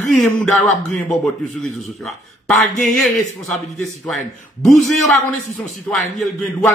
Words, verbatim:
grien mouda ou grien bobot sur les réseaux sociaux. Pas gagner responsabilité citoyenne. Bouzi ou pas connaître si son citoyen, il a le droit